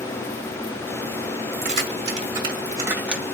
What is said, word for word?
(no speech)